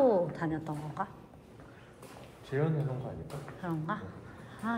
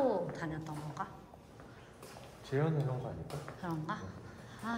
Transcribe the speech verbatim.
다녔던 건가? 재현 누나가 아닐까? 그런가? 아,